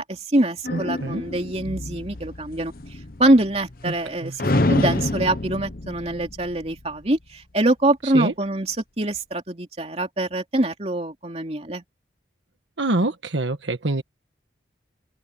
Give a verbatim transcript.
e si mescola Okay. con degli enzimi che lo cambiano. Quando il nettare, ehm, si fa più Okay. denso, le api lo mettono nelle celle dei favi e lo coprono Sì. con un sottile strato di cera per tenerlo come miele. Ah, okay, okay, quindi